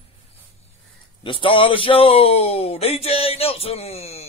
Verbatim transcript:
The star of the show, D J Nelson.